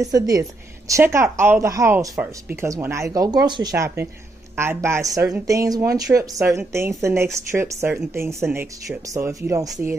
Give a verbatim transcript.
of this. Check out all the hauls first, because when I go grocery shopping, I buy certain things one trip, certain things the next trip, certain things the next trip. So if you don't see it